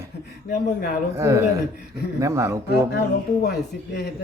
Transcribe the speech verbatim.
เนี่ยเบิ่งหน้าหลวงปู่เลยนี่แนมหน้าหลวงปู่อ้าวหลวงปู่ว่าให้สิบเอ็ด